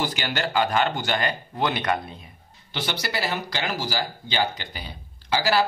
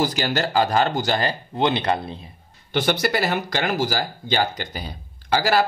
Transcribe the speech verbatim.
उसके अंदर आधार भुजा है वो निकालनी है। तो सबसे पहले हम कर्ण भुजा ज्ञात करते हैं। अगर आप